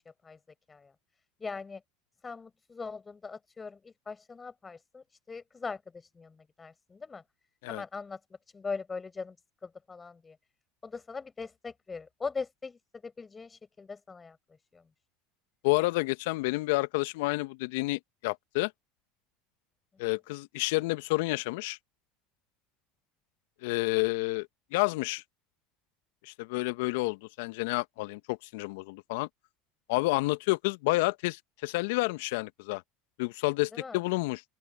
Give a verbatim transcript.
yapay zekâya. Yani, sen mutsuz olduğunda, atıyorum, ilk başta ne yaparsın? İşte, kız arkadaşının yanına gidersin, değil mi? Hemen Evet. anlatmak için, "Böyle böyle canım sıkıldı." falan diye. O da sana bir destek verir. O desteği hissedebileceğin şekilde sana yaklaşıyormuş. Bu arada geçen benim bir arkadaşım aynı bu dediğini yaptı. Hı Eee, hı. kız iş yerinde bir sorun yaşamış. Eee, yazmış. İşte, "Böyle böyle oldu. Sence ne yapmalıyım? Çok sinirim bozuldu." falan. Abi anlatıyor kız. Bayağı tes teselli vermiş yani kıza. Duygusal Değil destekte mi? bulunmuş.